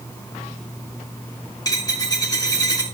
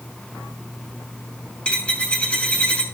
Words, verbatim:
(no speech)